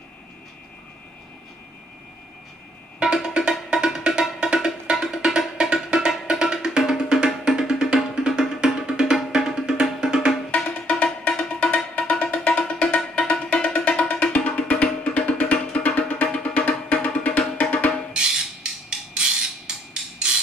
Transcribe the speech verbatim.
(no speech)